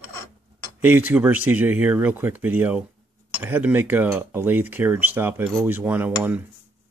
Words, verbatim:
Hey YouTubers, T J here, real quick video. I had to make a, a lathe carriage stop. I've always wanted one.